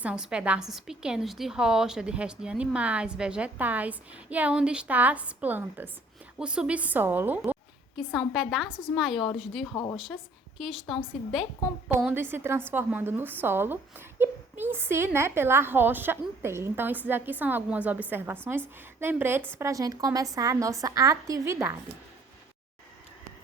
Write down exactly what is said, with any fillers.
São os pedaços pequenos de rocha, de restos de animais, vegetais, e é onde estão as plantas. O subsolo, que são pedaços maiores de rochas que estão se decompondo e se transformando no solo e em si, né, pela rocha inteira. Então, esses aqui são algumas observações, lembretes para a gente começar a nossa atividade.